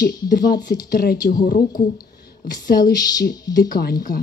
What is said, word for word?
двадцять третього року в селищі Диканька.